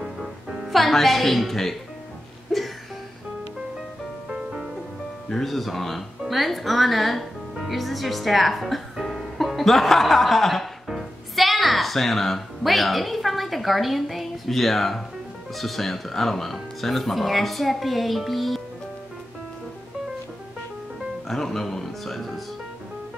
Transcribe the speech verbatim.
Fun Ice Betty. Cream cake. Yours is Anna. Mine's Anna. Yours is your staff. Santa. Santa. Wait, yeah. Isn't he from like the Guardian things? Yeah. So Santa. I don't know. Santa's my boss. Santa, baby. I don't know women's sizes.